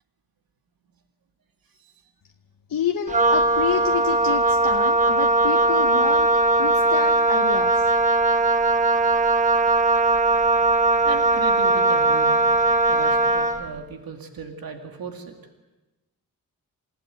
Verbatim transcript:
Even a creativity takes time, but people want instant ideas. And creativity can be, you know, rushed, but uh, people still try to force it.